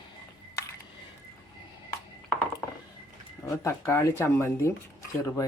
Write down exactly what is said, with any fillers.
തക്കാളി ചമ്മന്തിയും ചെറുപയർ